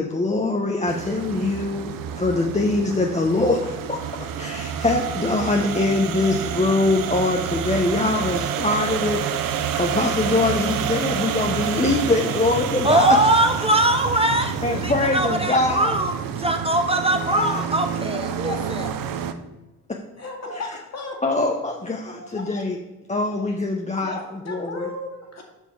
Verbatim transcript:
Glory, I tell you, for the things that the Lord has done in this room on today. Y'all have started it. Apostle Jordan, he said we're going to believe it. Glory to God. Oh, glory. And praise over that God. Room. Jump over the room. Okay, listen. Oh, my God, today. Oh, we give God glory.